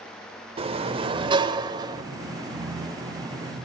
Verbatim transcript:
(no speech)